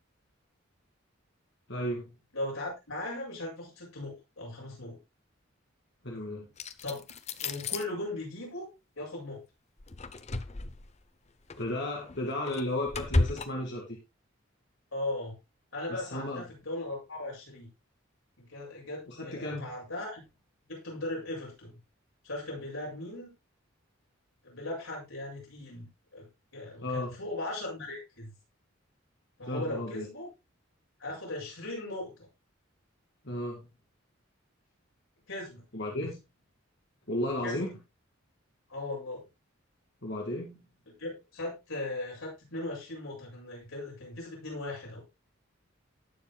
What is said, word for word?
ايوه. لو تعادل معاها مش عارف ياخد ست نقط او خمس نقط. حلو ده. طب وكل جون بيجيبه ياخد نقطة. ده ده ده على اللي هو بتاعت الاساس مانجر دي. اه انا بقى فعلتها في الجولة أربعة وعشرين. جت وخدت كام؟ فعلتها جبت مدرب ايفرتون، مش عارف كان بيلعب مين، كان بيلعب حد يعني تقيل، كان فوق بعشر مراكز، فهو لو كسبه هياخد عشرين نقطة. اه كسبه. وبعدين؟ والله العظيم؟ اه والله. وبعدين؟ خدت خدت اتنين وعشرين نقطة، كان كان كسب اتنين واحد اهو.